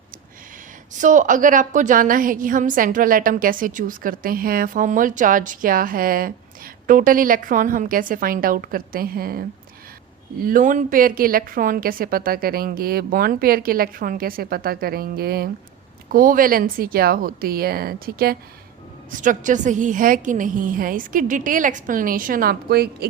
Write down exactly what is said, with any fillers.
सो so, अगर आपको जानना है कि हम सेंट्रल एटम कैसे चूज़ करते हैं, फॉर्मल चार्ज क्या है, टोटल इलेक्ट्रॉन हम कैसे फाइंड आउट करते हैं, लोन पेयर के इलेक्ट्रॉन कैसे पता करेंगे, बॉन्ड पेयर के इलेक्ट्रॉन कैसे पता करेंगे, कोवैलेंसी क्या होती है, ठीक है, स्ट्रक्चर सही है कि नहीं है, इसकी डिटेल एक्सप्लेनेशन आपको एक